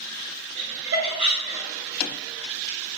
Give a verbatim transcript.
(no speech)